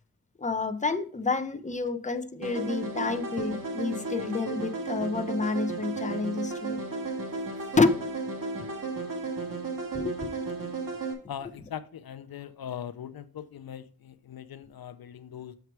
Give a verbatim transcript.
Uh, when when you consider the time we, we still deal with uh, water management challenges today. Uh, exactly, and their uh, road network. Imagine, imagine uh, building those